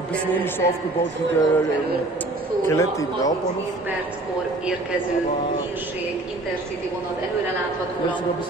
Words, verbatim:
Bis nun ist aufgebaut wie der keleti Beaponov. tíz perckor érkező hírség Intercity vonat előre láthatóan.